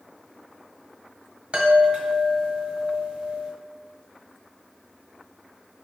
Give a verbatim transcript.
(no speech)